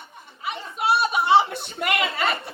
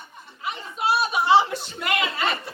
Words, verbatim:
I saw the Amish man at the